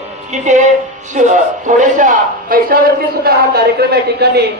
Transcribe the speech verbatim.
की ते थोड्याशा पैशावरती सुद्धा हा कार्यक्रम या ठिकाणी